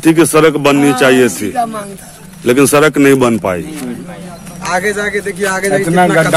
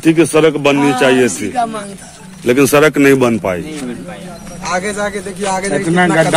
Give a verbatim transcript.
थी कि सड़क बननी चाहिए थी, लेकिन सड़क नहीं बन पाई। आगे जाके देखिए, आगे जाके